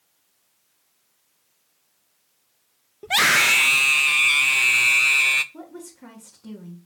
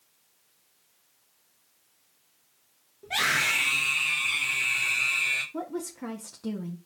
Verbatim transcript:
What was Christ doing?